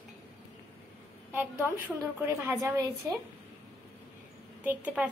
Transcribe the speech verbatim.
একদম সুন্দর করে ভাজা হয়েছে, দেখতে পাচ্ছেন।